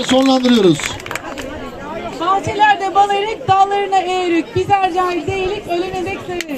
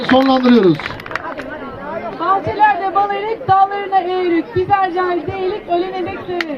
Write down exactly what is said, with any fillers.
Sonlandırıyoruz. Bahçelerde bal erik, dallarına eğrik. Biz ercahil değilik, ölene dek severiz.